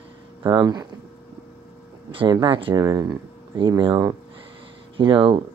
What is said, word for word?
But I'm saying back to him in an email, you know,